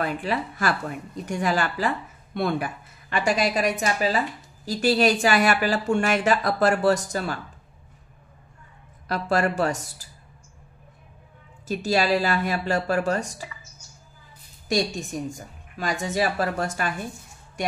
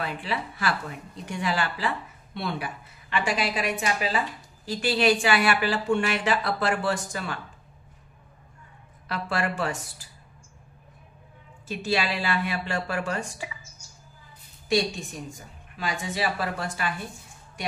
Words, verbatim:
पॉइंटला हा पॉइंट, इथे झाला आपला मोंडा। आता काय करायचं आपल्याला, इथे घ्यायचं आहे आपल्याला पुन्हा एकदा अपर बस्टचं माप। अपर बस्ट किती आलेलं आहे आपलं अपर बस्ट, तेहतीस इंच। माझं जे अपर बस्ट आहे